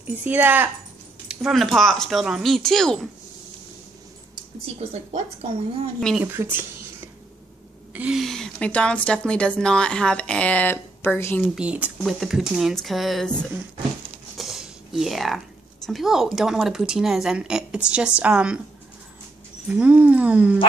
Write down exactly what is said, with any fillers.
You see that? From the pop spilled on me too. And Zeke was like, what's going on? Meaning a poutine. McDonald's definitely does not have a Burger King beat with the poutines because, yeah. Some people don't know what a poutine is, and it, it's just, um, mmm.